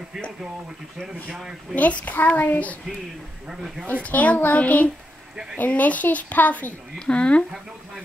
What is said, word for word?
Miss Colors and Tail Logan and Missus Puffy. Huh?